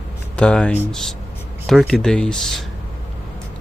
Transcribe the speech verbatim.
times thirty days